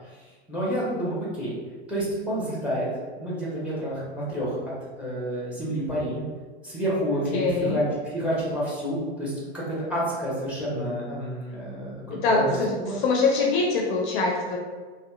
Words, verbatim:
Но я думаю: окей. То есть он взлетает, мы где-то метрах на трех от, э, земли парим, сверху очень Окей. фигач фигачит вовсю, то есть какая-то адская совершенно, м, э, какое-то Это с такое с сумасшедший ветер получается.